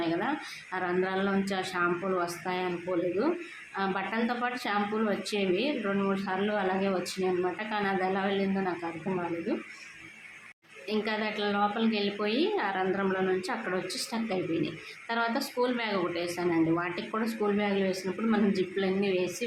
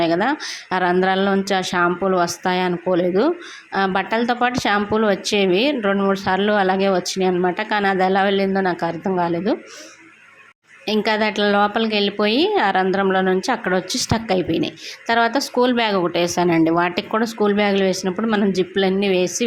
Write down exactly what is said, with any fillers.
కదా, ఆ రంధ్రాల్లోంచి ఆ షాంపూలు వస్తాయి అనుకోలేదు. బట్టలతో పాటు షాంపూలు వచ్చేవి, రెండు మూడు సార్లు అలాగే వచ్చినాయి అనమాట. కానీ అది ఎలా వెళ్ళిందో నాకు అర్థం కాలేదు. ఇంకా అది అట్లా లోపలికి వెళ్ళిపోయి ఆ రంధ్రంలో నుంచి అక్కడ వచ్చి స్టక్ అయిపోయినాయి. తర్వాత స్కూల్ బ్యాగ్ ఒకటి వేసానండి. వాటికి కూడా స్కూల్ బ్యాగులు వేసినప్పుడు మనం జిప్పులన్నీ వేసి